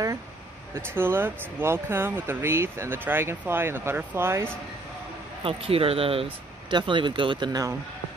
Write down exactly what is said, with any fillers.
The tulips, welcome, with the wreath and the dragonfly and the butterflies. How cute are those? Definitely would go with the gnome.